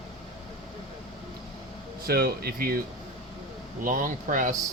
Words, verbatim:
So if you long press